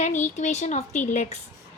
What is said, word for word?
an equation of the legs.